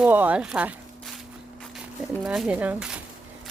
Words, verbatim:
วอค่ะเห็นไหมพี่น้อง